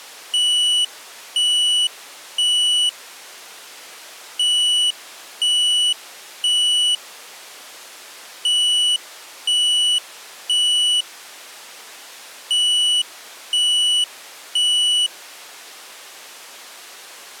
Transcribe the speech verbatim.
(no speech)